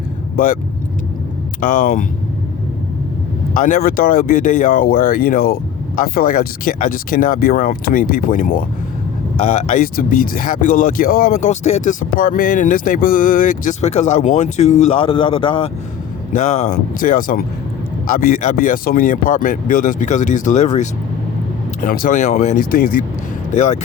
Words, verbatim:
But um, I never thought it would be a day, y'all, where, you know, I feel like I just can't, I just cannot be around too many people anymore. Uh, I used to be happy-go-lucky. Oh, I'm gonna go stay at this apartment in this neighborhood just because I want to. La da da da da. Nah, I'll tell y'all something. I be I be at so many apartment buildings because of these deliveries, and I'm telling y'all, man, these things, they, they like